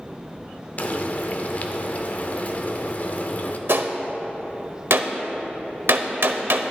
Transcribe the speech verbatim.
(no speech)